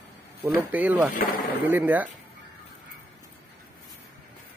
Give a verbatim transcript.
Uluk tiil bah, ambilin ya.